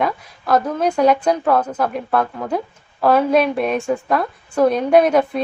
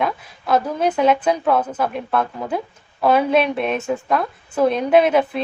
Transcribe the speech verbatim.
கரெக்டாக. அதுவுமே selection process அப்படின்னு பார்க்கும்போது ஆன்லைன் பேசிஸ் தான். ஸோ எந்த வித ஃபீ